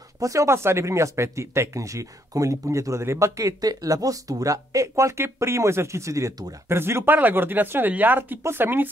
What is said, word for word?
Possiamo passare ai primi aspetti tecnici, come l'impugnatura delle bacchette, la postura e qualche primo esercizio di lettura. Per sviluppare la coordinazione degli arti possiamo iniziare